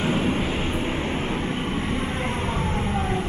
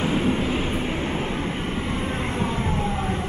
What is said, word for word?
(no speech)